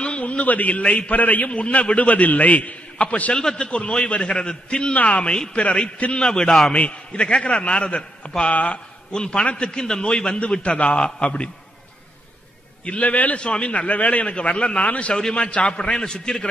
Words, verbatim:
உண்ணுவது இல்லை, பிறரையும் உண்ண விடுவதில்லை. அப்ப செல்வத்துக்கு ஒரு நோய் வருகிறது, தின்னாமை, பிறரை தின்ன விடாமை. இதை கேட்கிறார் நாரதர். அப்பா, உன் பணத்துக்கு இந்த நோய் வந்து விட்டதா அப்படி? இல்ல வேலை சுவாமி, நல்ல வேலை எனக்கு வரல, நானும் சௌரியமா சாப்பிடுறேன், என்னை சுத்தி இருக்கிற